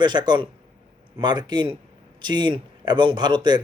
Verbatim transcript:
বেশ এখন মার্কিন, চীন এবং ভারতের